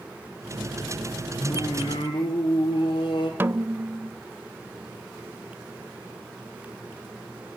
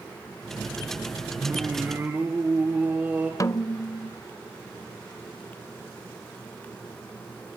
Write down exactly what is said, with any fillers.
(no speech)